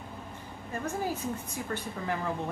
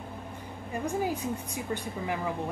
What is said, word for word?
It wasn't anything super, super memorable.